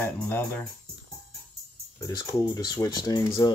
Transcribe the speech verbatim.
Satin leather. But it's cool to switch things up.